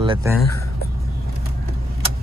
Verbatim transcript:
लेते हैं।